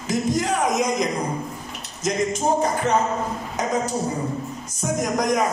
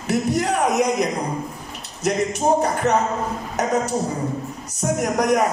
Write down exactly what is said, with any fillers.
bibia ye ye no ye de to kakra ebeto ho se ne be ya